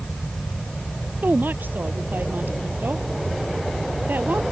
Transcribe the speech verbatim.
So much so, decided my instructor, that once